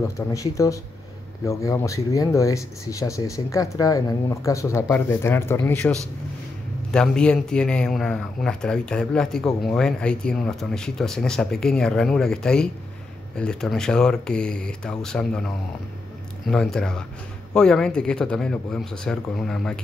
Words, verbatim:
Los tornillitos, lo que vamos a ir viendo es si ya se desencastra. En algunos casos, aparte de tener tornillos, también tiene una, unas trabitas de plástico. Como ven, ahí tiene unos tornillitos en esa pequeña ranura que está ahí. El destornillador que estaba usando no, no entraba. Obviamente que esto también lo podemos hacer con una máquina